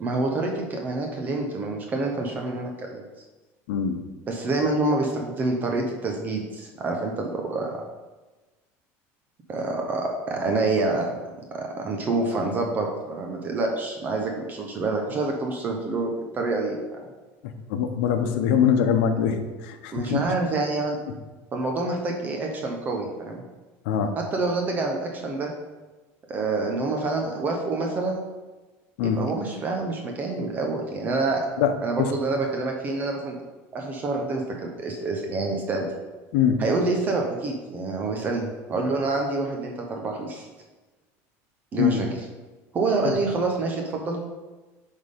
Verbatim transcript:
ما هو طريقة الك ما أنا كلّمت، ما المشكلة إن أنت مش فاهم إن أنا اتكلّمت. إمم. بس دايمًا هُم بيستخدموا طريقة التسجيد، عارف أنت اللي هو آآ عينيّا آآ هنشوف، هنضبّط، ما تقلقش، أنا عايزك ما تشغلش بالك، مش عايزك تبُص للفلو الطريقة دي فاهم؟ أُمّال أبُص ليه، أُمّال أنا شغّال معاك ليه؟ مش عارف يعني فالموضوع محتاج إيه action قوي فاهم؟ آه. حتى لو نتج عن الaction ده آآ إن هُم فعلًا وافقوا مثلًا، يبقى هو إمم. مش فعلًا مش مكاني من الأول، يعني أنا لأ أنا برضه بُص اللي أنا باكلّمك فيه إن أنا مثلًا آخر الشهر محتاج استقل است اس يعني استقالتي، إمم. هيقول لي إيه السبب أكيد، يعني هو هيسألني، هاقول له أنا عندي واحد، اتنين، تلاتة، أربعة، خمسة، ستة دي إمم. مشاكل، هو لو قال لي خلاص ماشي اتفضل